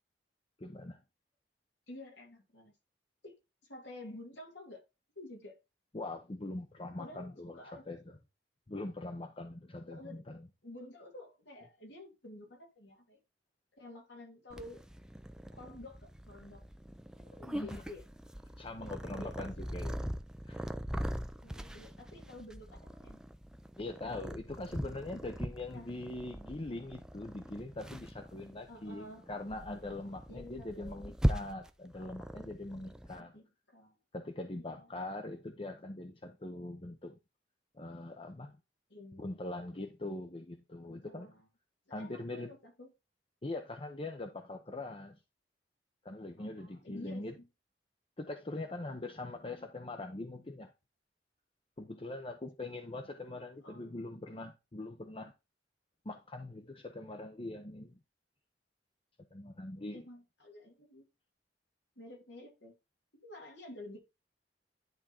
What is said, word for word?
Gimana? Iya enak banget. Sate buntel tau nggak? Itu juga. Wah, aku belum pernah makan tuh sate itu. Belum pernah makan sate buntel. Buntel tuh kayak dia bentukannya kayak apa ya? Kayak makanan tau hotdog, hotdog. Sama nggak pernah makan juga. Tapi tahu bentukannya. Iya tahu, itu kan sebenarnya daging yang digiling itu, digiling tapi disatuin lagi. Uh-huh. Karena ada lemaknya dia jadi mengikat, ada lemaknya jadi mengikat. Ketika dibakar itu dia akan jadi satu bentuk uh, apa? Buntelan gitu, begitu. Itu kan hampir mirip. Iya, karena dia nggak bakal keras, karena dagingnya udah digiling. Yes. Itu teksturnya kan hampir sama kayak sate Marangi mungkin ya. Kebetulan aku pengen banget sate Marangi, tapi belum pernah belum pernah makan gitu sate Marangi yang ini. Sate Marangi. Mirip-mirip ya. Itu Marangi agak lebih